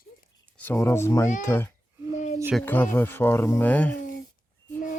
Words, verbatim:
Są rozmaite, ciekawe formy.